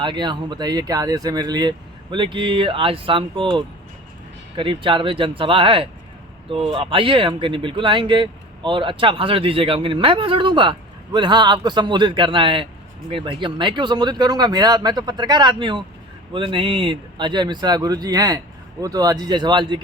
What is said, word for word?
आ गया हूँ, बताइए क्या आदेश है मेरे लिए। बोले कि आज शाम को करीब चार बजे जनसभा है तो आप आइए। हम कहीं बिल्कुल आएंगे और अच्छा भाषण दीजिएगा। हम कहीं मैं भाषण दूंगा? बोले हाँ आपको संबोधित करना है। हम कहीं भैया मैं क्यों संबोधित करूँगा, मेरा मैं तो पत्रकार आदमी हूँ। बोले नहीं, अजय मिश्रा गुरु जी हैं, वो तो अजीत जायसवाल जी